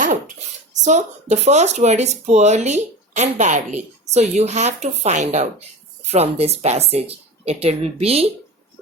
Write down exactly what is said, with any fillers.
out. So the first word is poorly and badly. So you have to find out from this passage. It will be